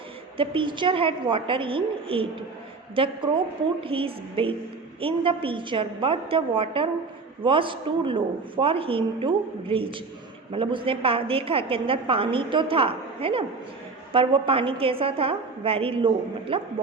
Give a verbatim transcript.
The pitcher had water in it. The crow put his beak in the pitcher, but the water was too low for him to reach. मतलब उसने देखा कि अंदर पानी तो था, है ना, पर वो पानी कैसा था? वेरी लो, मतलब